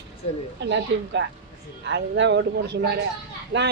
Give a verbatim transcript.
சரி அதிமுக அதுதான் ஓட்டு போட சொன்னாரு. நான்